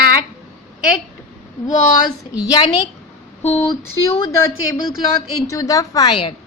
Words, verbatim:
that it was Yannick who threw the tablecloth into the fire.